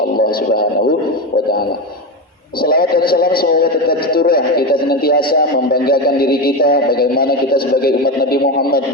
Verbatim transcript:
Allah Subhanahu wa Ta'ala. Salawat dan salam semoga tetap tercurah, kita senantiasa membanggakan diri kita bagaimana kita sebagai umat Nabi Muhammad